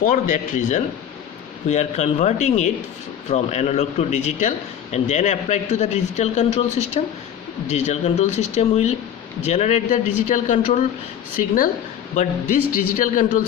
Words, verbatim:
For that reason, we are converting it from analog to digital and then applied to the digital control system. Digital control system will generate the digital control signal, but this digital control